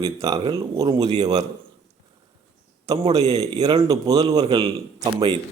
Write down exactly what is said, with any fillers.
தெரிவித்தார்கள். ஒரு முதியவர், தம்முடைய இரண்டு புதல்வர்கள் தம்மை